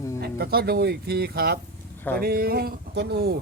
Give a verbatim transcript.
อืม แล้วก็ดูอีกทีครับ ครับ ตัวนี้กวนอู